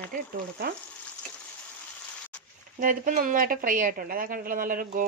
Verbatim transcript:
ഇട്ട് കൊടുക്കാം. അതായത് ഇപ്പം നന്നായിട്ട് ഫ്രൈ ആയിട്ടുണ്ട്. അതാ കണ്ടല്ലോ, നല്ലൊരു ഗോ